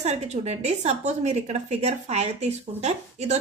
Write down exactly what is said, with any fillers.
సరికి చూడండి, సపోజ్ మీరు ఇక్కడ ఫిగర్ ఫైవ్ తీసుకుంటే ఇది